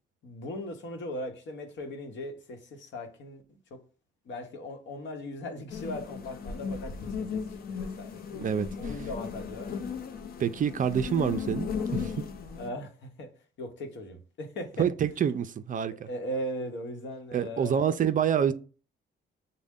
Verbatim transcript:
Bunun da sonucu olarak işte metroya binince sessiz, sakin, çok belki on, onlarca yüzlerce kişi var kompartmanda fakat kimse Evet. Peki kardeşin var mı senin? Yok, tek çocuğum. Tek çocuk musun? Harika. E, evet, o yüzden. E, o zaman seni bayağı